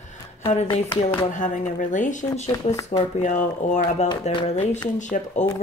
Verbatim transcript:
How do they feel about having a relationship with Scorpio, or about their relationship over